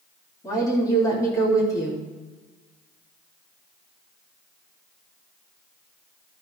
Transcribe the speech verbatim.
Why didn't you let me go with you?